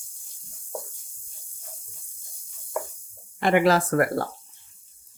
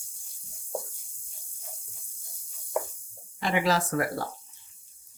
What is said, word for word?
അര ഗ്ലാസ് വെള്ളം.